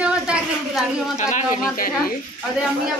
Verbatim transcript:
और दे अम्मी